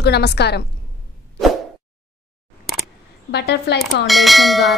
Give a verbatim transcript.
నమస్కారం. Butterfly foundation ద్వారా